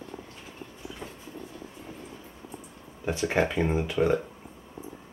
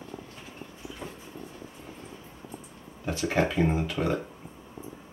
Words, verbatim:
That's a capping in the toilet.